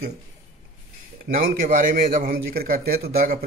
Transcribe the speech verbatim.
noun के बारे में जब हम जिक्र करते हैं तो द का